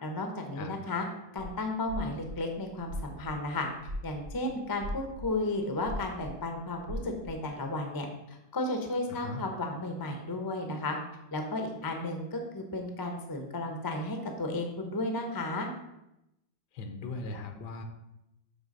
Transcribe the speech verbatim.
แล้วนอกจากนี้นะคะการตั้งเป้าหมายเล็กๆในความสัมพันธ์นะคะอย่างเช่นการพูดคุยหรือว่าการแบ่งปันความรู้สึกในแต่ละวันเนี่ยก็จะช่วยสร้างอะฮะความหวังใหม่ๆด้วยนะคะแล้วก็อีกอันหนึ่งก็คือเป็นการเสริมกำลังใจให้กับตัวเองคุณด้วยนะคะ เห็นด้วยเลยครับว่า